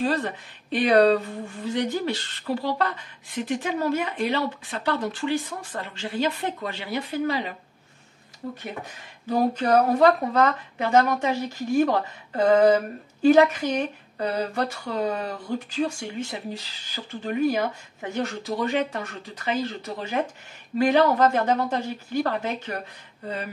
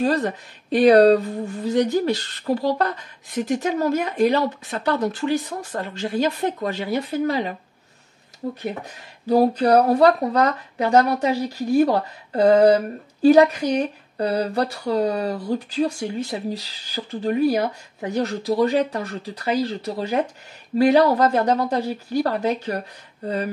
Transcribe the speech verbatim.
et euh, vous vous êtes dit mais je comprends pas, c'était tellement bien et là on, ça part dans tous les sens alors que j'ai rien fait quoi, j'ai rien fait de mal. Ok, donc euh, on voit qu'on va perdre davantage d'équilibre. Euh, il a créé euh, votre euh, rupture, c'est lui, ça venu surtout de lui, hein, c'est-à-dire je te rejette, hein, je te trahis, je te rejette. Mais là on va vers davantage d'équilibre avec euh, euh,